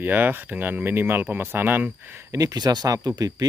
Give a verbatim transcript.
ya dengan minimal pemesanan ini bisa satu bibit